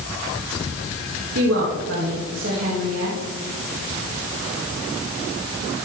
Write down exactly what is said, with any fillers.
Be welcome, Sir Henry.